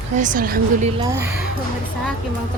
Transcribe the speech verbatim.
Guys, alhamdulillah pemirsa Kimang